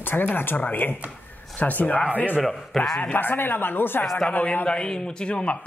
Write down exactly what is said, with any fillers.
Sácate la chorra bien. O sea, si lo haces, oye, pero, pero si pasale la manusa. Está moviendo ahí muchísimo más.